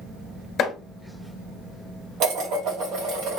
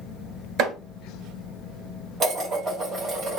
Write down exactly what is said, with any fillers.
(no speech)